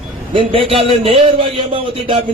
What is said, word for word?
నేను ಬೇಕಾದ್ರೆ ನೇರವಾಗಿ ಹೇಮಾವತಿ ಡ್ಯಾಮ್